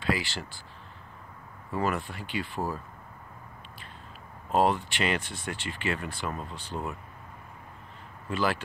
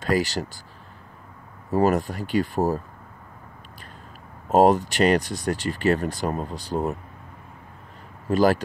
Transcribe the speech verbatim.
patience. We want to thank you for all the chances that you've given some of us, Lord. We'd like to